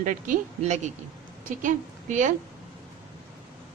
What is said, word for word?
Hundred की लगेगी। ठीक है, क्लियर।